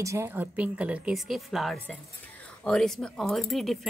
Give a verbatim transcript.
है और pink colour के इसके फ्लावर्स हैं। और इसमें और भी डिफरेंट